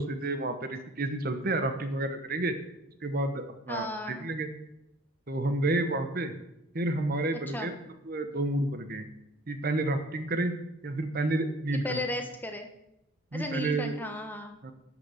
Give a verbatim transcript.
से वहाँ पे ऋषिकेश ही चलते हैं, राफ्टिंग वगैरह करेंगे, उसके बाद अपना देख हाँ। लेंगे। तो हम गए वहाँ पे, फिर हमारे बन अच्छा। गए मतलब दो मूड बन गए कि पहले राफ्टिंग करें या फिर पहले कि नीलकंठ। पहले रेस्ट करे। नहीं अच्छा, पहले, नीलकंठ, हाँ हाँ। हाँ,